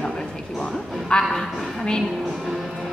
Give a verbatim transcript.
I'm not going to take you on. I, I mean,